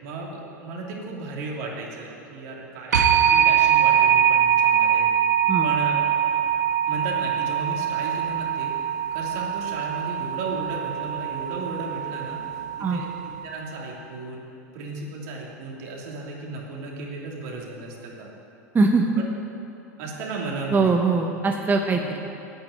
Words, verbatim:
मग मला ते खूप भारी वाटायचं, की यार काय काहीतरी डॅशिंग वाटेल मी पण ह्याच्यामध्ये. हां. पण अ, म्हणतात ना, की जेव्हा मी स्टाईल केलं ना ते, खरं सांगतो शाळेमध्ये एवढा ओरडा भेटला मला, एवढा ओरडा भेटला ना, की ते हां. टीचरांचं ऐकून, प्रिन्सिपलचं ऐकून ते असं झालं, की नको न केलेलंच बरं झालं असतं का? पण असतं ना हो, मनामध्ये. हो. असतं काहीतरी.